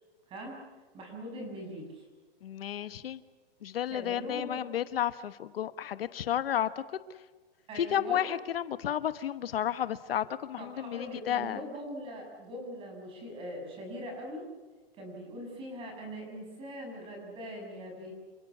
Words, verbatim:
ها، محمود المليجي. ماشي. مش ده اللي ده دايما كلامهم بيطلع في في جو- حاجات شر اعتقد. في كام ايوه. واحد كده متلخبط فيهم بصراحة، بس اعتقد محمود هقول المليجي لك كان ده. له جمله جمله مشي... آه، شهيره قوي، كان بيقول فيها: انا انسان غلبان يا بيه.